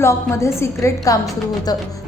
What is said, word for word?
ब्लॉकमध्ये सिक्रेट काम सुरू होतं.